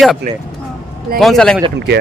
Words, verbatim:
आपने कौन सा लैंग्वेज अटेम्प्ट किया?